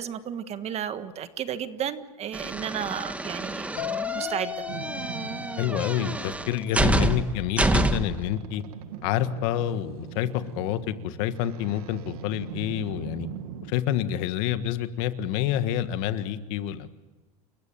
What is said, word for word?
لازم أكون مكمّلة ومتأكدة جدًا آآ إن أنا يعني مستعدة. حلو أوي، تفكير جميل منِّك جميل جدًا إن أنتِ عارفة وشايفة خطواتِك وشايفة أنتِ ممكن توصلي لإيه، ويعني وشايفة إن الجاهزية بنسبة مية في المية هي الأمان ليكِ والأمان